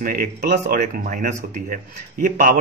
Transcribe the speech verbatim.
में एक प्लस और एक माइनस होती है। ये पावर